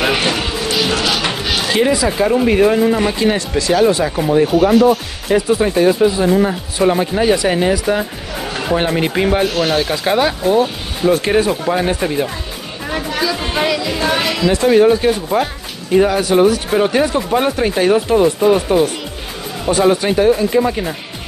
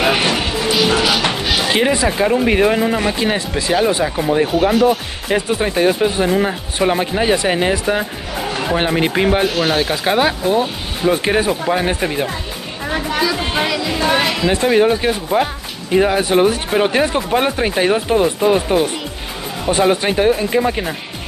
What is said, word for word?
¿Quieres sacar un video en una máquina especial? O sea, como de jugando estos treinta y dos pesos en una sola máquina, ya sea en esta, o en la mini pinball, o en la de cascada, o los quieres ocupar en este video. Ah, los quiero ocupar en este video. ¿En este video los quieres ocupar? Y se los, pero tienes que ocupar los treinta y dos todos, todos, todos. O sea, los treinta y dos, ¿en qué máquina?